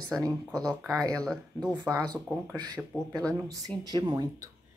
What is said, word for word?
Pensando em colocar ela no vaso com cachepô pra ela não sentir muito.